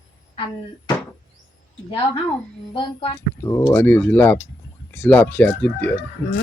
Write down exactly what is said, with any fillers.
อันเดี๋ยวเฮาเบิ่งก่อนโอ้อันนี้สิลาบสิลาบแขกกินเตี๋ย